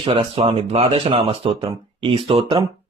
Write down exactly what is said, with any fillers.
వెంకటేశ్వర స్వామి ద్వాదశ నామ స్తోత్రం. ఈ స్తోత్రం